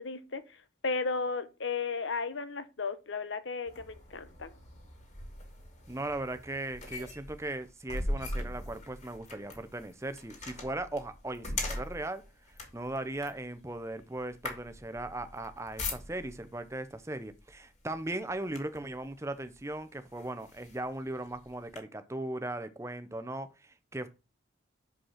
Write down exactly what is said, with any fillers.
triste, pero eh, ahí van las dos, la verdad que, que me encantan. No, la verdad que, que yo siento que sí es una serie a la cual pues me gustaría pertenecer. Si, si fuera, oja, oye, si fuera real, no dudaría en poder pues pertenecer a, a, a esta serie y ser parte de esta serie. También hay un libro que me llama mucho la atención, que fue, bueno, es ya un libro más como de caricatura, de cuento, ¿no? Que